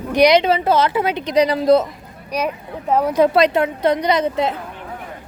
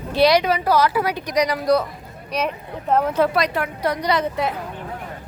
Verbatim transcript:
Gate ಬಂತು automatic ಇದೆ ನಮ್ಮದು. ಒಂದು ಸ್ವಲ್ಪ ತೊಂದರೆ ಆಗುತ್ತೆ.